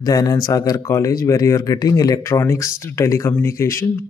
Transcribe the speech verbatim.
Dhanand Sagar College, where you are getting electronics telecommunication.